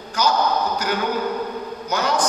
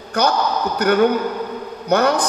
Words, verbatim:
Gad പുത്രനും മനോസ്